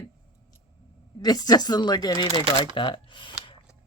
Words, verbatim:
This doesn't look anything like that.